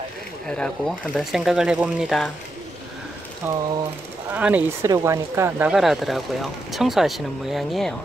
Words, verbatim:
라고 한번 생각을 해봅니다. 어, 안에 있으려고 하니까 나가라 하더라고요. 청소하시는 모양이에요.